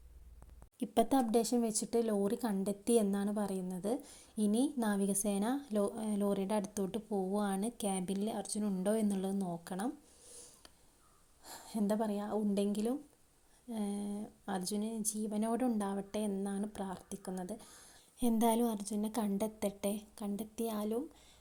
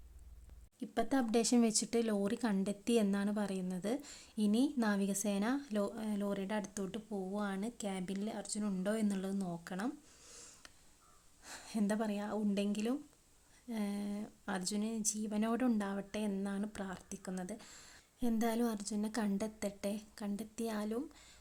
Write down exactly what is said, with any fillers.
ഇപ്പോഴത്തെ അപ്ഡേഷൻ വെച്ചിട്ട് ലോറി കണ്ടെത്തി എന്നാണ് പറയുന്നത്. ഇനി നാവികസേന ലോ ലോറിയുടെ അടുത്തോട്ട് പോവുകയാണ്. ക്യാബിനിൽ അർജുൻ ഉണ്ടോ എന്നുള്ളത് നോക്കണം. എന്താ പറയുക, ഉണ്ടെങ്കിലും അർജുന് ജീവനോടെ ഉണ്ടാവട്ടെ എന്നാണ് പ്രാർത്ഥിക്കുന്നത്. എന്തായാലും അർജുനെ കണ്ടെത്തട്ടെ. കണ്ടെത്തിയാലും